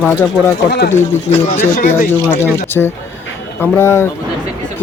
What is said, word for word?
ভাজা পোড়া কটকটি বিক্রি হচ্ছে, পেঁয়াজও ভাজা হচ্ছে। আমরা